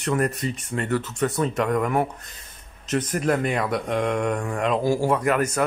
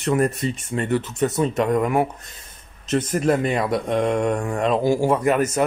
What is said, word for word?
sur Netflix, mais de toute façon il paraît vraiment que c'est de la merde. Euh, alors on, on va regarder ça.